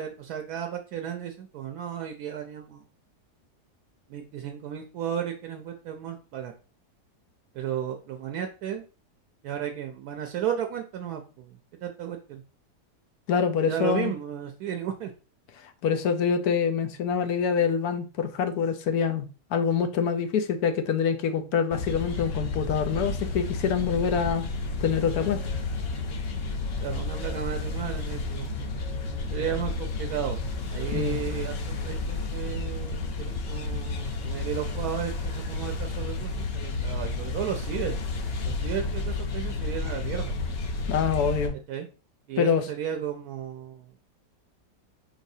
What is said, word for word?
o sea, cada parche grande dicen como, no, hoy día teníamos veinticinco mil jugadores que no encuentran Mall, bacán. Pero los baneaste y ahora que van a hacer otra cuenta nomás, ¿qué tanta cuestión? Claro, por eso... lo mismo, siguen igual. Por eso yo te mencionaba la idea del ban por hardware, sería algo mucho más difícil, ya que tendrían que comprar básicamente un computador nuevo si es que quisieran volver a tener otra cuenta. Claro, una placa nacional sería más complicado. Ahí hacen que, que los jugadores que son como el caso de recursos, sobre todo los ciber. Los ciber que esos precios se vienen a la tierra. Ah, obvio. ¿Sí? Y pero eso sería como...